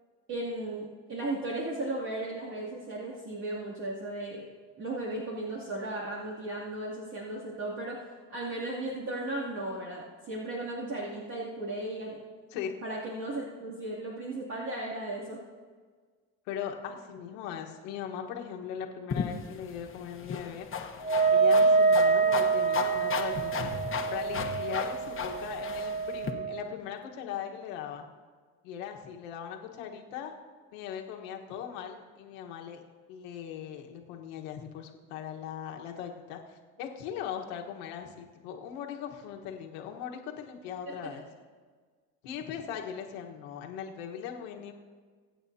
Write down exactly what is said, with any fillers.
En, en las historias que suelo ver en las redes sociales sí veo mucho eso de los bebés comiendo solo, agarrando, tirando, ensuciándose todo, pero al menos en mi entorno no, ¿verdad? Siempre con la cucharita y el puré y, y Sí. para que no se ensucie. Lo principal ya era eso. Pero así mismo es. Mi mamá, por ejemplo, la primera vez que le dio de comer a mi bebé, ella en su mano le tenía una toallita para limpiarle su boca en el prim- en la primera cucharada que le daba. Y era así, le daba una cucharita, mi bebé comía todo mal y mi mamá le, le, le ponía ya así por su cara la, la toallita. ¿Y a quién le va a gustar comer así? Tipo, un mordisco fu, te limpia, un mordisco te limpias otra vez. Y empezaba, yo le decía, no, en el baby le voy